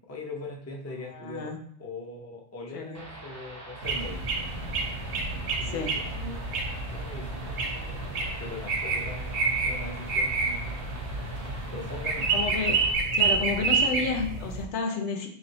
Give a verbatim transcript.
O ir a buenos estudiantes deberían estudiar Ah, o, o sí, letras o, o ser médico. sí. Muy difícil, pero tampoco tan buena decisión. Esa es la Como que, claro, como que no sabías, o sea, estabas indeciso